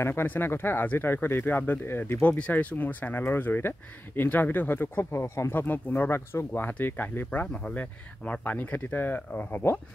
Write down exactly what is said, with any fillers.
এনেকুৱা নিচিনা কথা আজি তাৰিখত এইটো আপডেট দিব বিচাৰিছোঁ মোৰ চেনেলৰ জৰিয়তে ইণ্টাৰভিউটো হয়তো খুব সম্ভৱ মই পুনৰবাৰ কৈছোঁ গুৱাহাটীৰ কাহিলীৰ পৰা নহ'লে আমাৰ পানী খেতিতে হ'ব